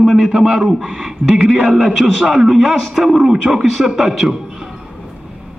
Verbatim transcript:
ምን የተማሩ ዲግሪ ያላቸው ሳሉ ያስተምሩ ቾክ ይሰጣቸው